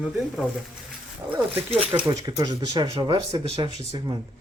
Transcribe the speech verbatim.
Один, правда? Але от такі от каточки, теж дешевша версія, дешевший сегмент.